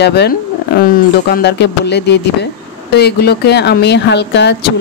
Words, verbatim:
যাবেন, দোকানদারকে বলে দিয়ে দিবে। তো এগুলোকে আমি হালকা